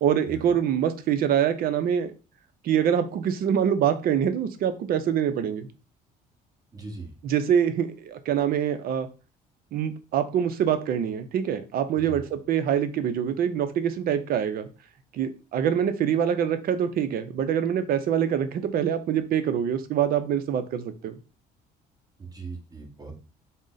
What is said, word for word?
और एक और मस्त फीचर आया है, क्या नाम है, कि अगर आपको किसी से मान लो बात करनी है तो उसके आपको पैसे देने पड़ेंगे। जी, जी। जैसे क्या नाम है अ, उम, आपको मुझसे बात करनी है, ठीक है? आप मुझे जी, व्हाट्सएप पे हाय लिख के भेजोगे तो एक नोटिफ़िकेशन टाइप का आएगा कि अगर मैंने फ्री वाला कर रखा है तो ठीक है, बट अगर मैंने पैसे वाले कर रखे हैं तो पहले आप मुझे पे करोगे, उसके बाद आप मेरे से बात कर सकते हो। जी, जी, बहुत